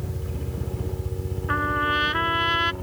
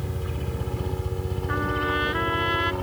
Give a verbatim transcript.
(no speech)